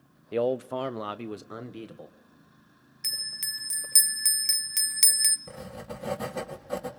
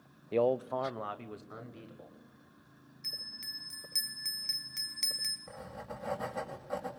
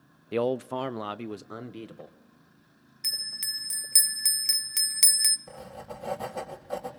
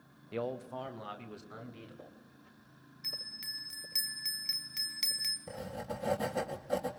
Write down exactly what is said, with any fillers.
The old farm lobby was unbeatable.